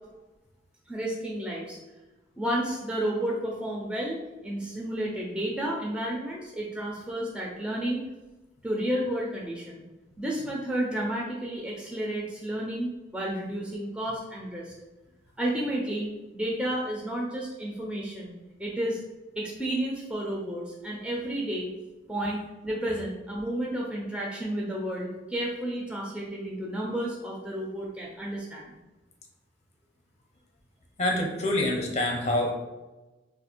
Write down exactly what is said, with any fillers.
risking lives. Once the robot performs well in simulated data environments, it transfers that learning to real world conditions. This method dramatically accelerates learning while reducing cost and risk. Ultimately, data is not just information, it is experience for robots, and every day point represent a moment of interaction with the world carefully translated into numbers of the robot can understand. And to truly understand how